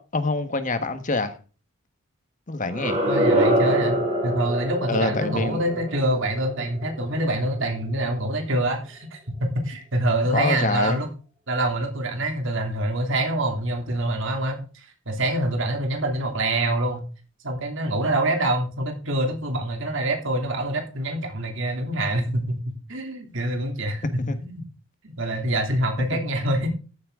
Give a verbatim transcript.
Ông không qua nhà bạn chơi à? Lúc rảnh nghỉ. Có nhà bạn chơi hả? Thường thường là lúc mà tôi Ờ, rảnh tôi tại vì ngủ tới tới trưa, bạn tôi toàn hết tụi mấy đứa bạn tôi toàn đứa nào cũng ngủ tới trưa á. Thường thường tôi thấy có nha, lâu lâu trái. lúc lâu lâu mà lúc tôi rảnh á thì tôi làm thường buổi sáng đúng không, như ông tôi là nói ông á, là sáng thì tôi rảnh tôi nhắn tin cho nó một lèo luôn, xong cái nó ngủ nó đâu rep đâu, xong tới trưa lúc tôi bận rồi cái nó lại rep tôi, nó bảo tôi rep tôi nhắn chậm này kia đứng hài. Kiểu tôi muốn chịu, gọi là bây giờ sinh học phải khác nhau ấy.